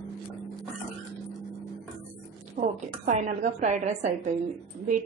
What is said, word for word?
Okay, ఫైనల్గా fried rice అయిపోయింది.